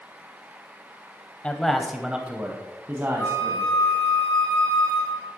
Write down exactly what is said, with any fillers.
At last he went up to her. His eyes glittered.